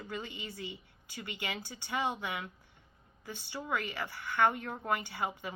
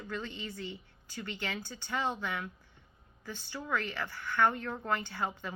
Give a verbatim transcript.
really easy to begin to tell them the story of how you're going to help them